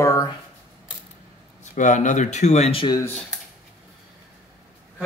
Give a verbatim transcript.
It's about another two inches.